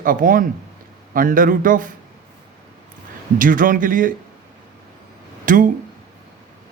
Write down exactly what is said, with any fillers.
upon under root of deuteron के लिए to